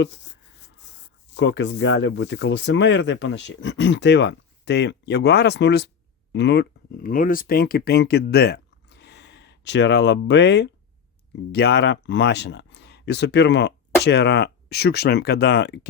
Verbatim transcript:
kokias gali būti klausimai ir taip panašiai. Tai va, tai Jaguaras nulis penki penki D. Čia yra labai gera mašina. Visų pirma, čia yra šiukšlėm, kada